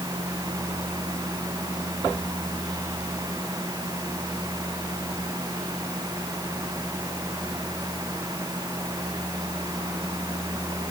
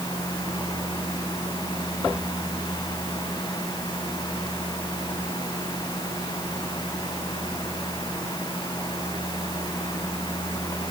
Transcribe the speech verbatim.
(no speech)